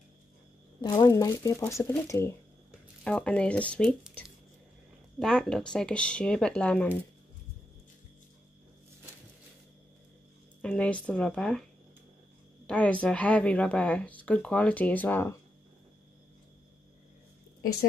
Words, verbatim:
That one might be a possibility. Oh, and there's a sweet. That looks like a sherbet lemon. And there's the rubber. That is a heavy rubber. It's good quality as well. It's a